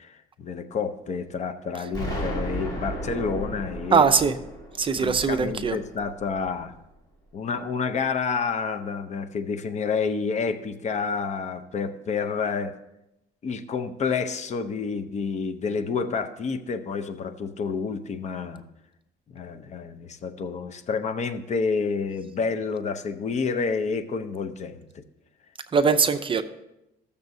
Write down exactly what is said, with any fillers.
delle coppe tra, tra l'Inter e il Barcellona Ah, e sì, sì, sì, l'ho seguito francamente è anch'io. stata una, una gara da- da- che definirei epica per, per, eh, il complesso di- di- delle due partite, poi soprattutto l'ultima. Eh, eh, è stato estremamente bello da seguire e coinvolgente. Lo penso anch'io.